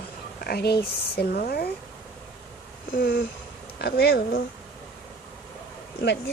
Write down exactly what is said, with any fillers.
Are they similar? Hmm, a little. But this